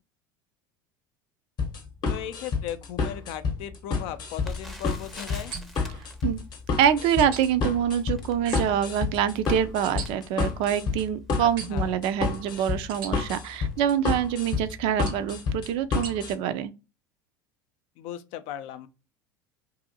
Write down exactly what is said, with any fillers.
তো এই ক্ষেত্রে ঘুমের ঘাটতির প্রভাব কতদিন পর বোঝা যায়? এক দুই রাতে কিন্তু মনোযোগ কমে যাওয়া বা ক্লান্তি টের পাওয়া যায়। তো কয়েকদিন কম আচ্ছা। ঘুমালে দেখা যায় যে বড় সমস্যা। যেমন ধরেন যে মেজাজ খারাপ বা রোগ প্রতিরোধ কমে যেতে পারে। বুঝতে পারলাম।